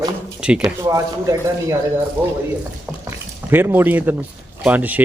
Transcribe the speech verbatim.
ਠੀਕ ਹੈ। ਆਵਾਜ਼ ਨੂੰ ਡੰਡਾ ਨਹੀਂ ਆ ਰਿਹਾ ਯਾਰ, ਬਹੁਤ ਵਧੀਆ। ਫਿਰ ਮੋੜੀ ਇਧਰ ਨੂੰ ਪੰਜ ਛੇ